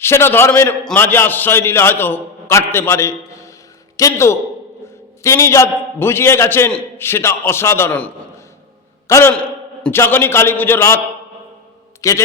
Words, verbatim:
সেটা ধর্মের মাঝে আশ্রয় নিলে হয়তো কাটতে পারে, কিন্তু তিনি যা বুঝিয়ে গেছেন সেটা অসাধারণ। কারণ যখনই কালী পুজোর রাত